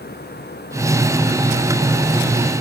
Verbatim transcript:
(no speech)